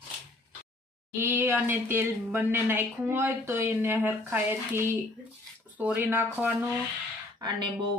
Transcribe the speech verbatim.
ઘી અને તેલ બંને નાખ્યું હોય તો એને હરખાયેથી સોરી નાખવાનું અને બહુ